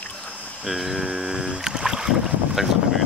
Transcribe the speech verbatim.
Yy, tak zrobimy